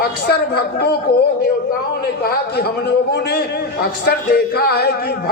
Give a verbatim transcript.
अक्सर भक्तों को देवताओं ने कहा कि हम लोगों ने अक्सर देखा है कि